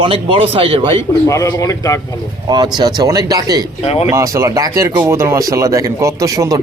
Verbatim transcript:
অনেক বড় সাইজের ভাই, ভালো এবং অনেক ডাক ভালো। আচ্ছা আচ্ছা, অনেক ডাকে, মাশাআল্লাহ। ডাকের কবুতর মাশাআল্লাহ, দেখেন কত সুন্দর